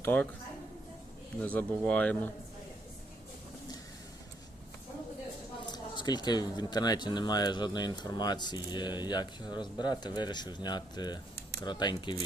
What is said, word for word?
Так, не забуваємо. Оскільки в інтернеті немає жодної інформації, як його розбирати, вирішив зняти коротеньке відео.